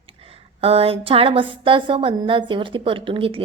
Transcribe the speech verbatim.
छान मस्त असं मंद आचेवरती परतून घेतलेलं